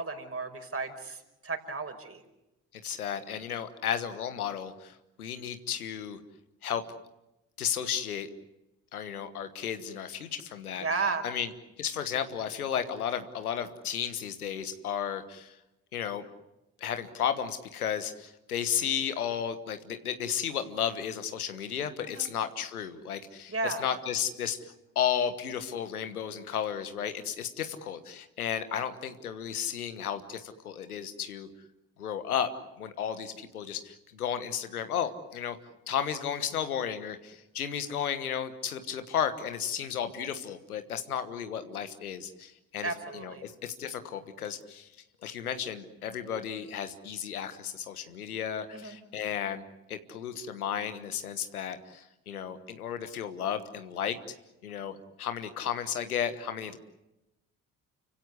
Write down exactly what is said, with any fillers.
anymore besides technology. It's sad. And, you know, as a role model, we need to help dissociate our, you know, our kids and our future from that. I Yeah. mean, just for example, I feel like a lot of a lot of teens these days are, you know, having problems because they see all like they, they they see what love is on social media, but it's Mhm. not true. Like it's Yeah. not this this all beautiful rainbows and colors, right? It's it's difficult. And I don't think they're really seeing how difficult it is to grow up when all these people just go on Instagram. Oh, you know, Tommy's going snowboarding or Jimmy's going, you know, to the to the park, and it seems all beautiful, but that's not really what life is. And it's, you know, Absolutely. it's, it's difficult because like you mentioned, everybody has easy access to social media Mhm. and it pollutes their mind in the sense that, you know, in order to feel loved and liked, you know, how many comments I get, how many